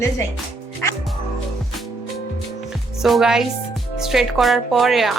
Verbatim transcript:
so guys straight করার পর